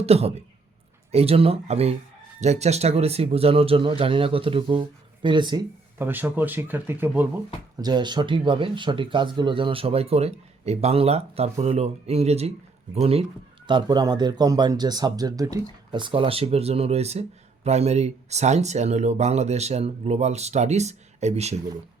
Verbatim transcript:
করতে হবে। এই জন্য আমি যাই চেষ্টা করেছি বোঝানোর জন্য, জানি না কতটুকু পেরেছি, তবে সকল শিক্ষার্থীকে বলবো যে সঠিকভাবে সঠিক কাজগুলো যেন সবাই করে। এই বাংলা, তারপর হলো ইংরেজি, গণিত, তারপর আমাদের কম্বাইন্ড যে সাবজেক্ট দুটি স্কলারশিপের জন্য রয়েছে, প্রাইমারি সায়েন্স অ্যান্ড হলো বাংলাদেশ অ্যান্ড গ্লোবাল স্টাডিজ, এই বিষয়গুলো।